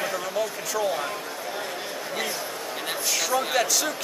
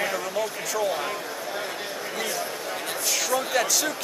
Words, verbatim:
with a remote control on it. We shrunk that suitcase.